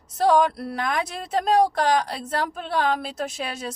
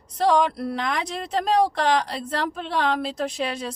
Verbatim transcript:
So నా జీవితమే ఒక ఎగ్జాంపుల్గా మీతో షేర్ చేస్తాను.